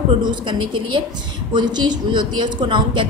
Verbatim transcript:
produce करने के लिए वो जो चीज़ यूज होती है उसको नाउन कहते